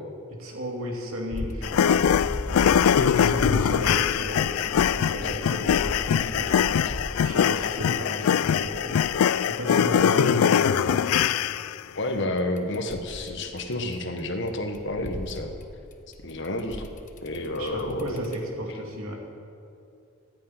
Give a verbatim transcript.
It's Always Sunny. Ouais, bah, moi, ça, franchement, j'en ai jamais entendu parler, donc ça, ça me dit rien du tout. Et, euh, je sais pas pourquoi ça s'exporte aussi, ouais.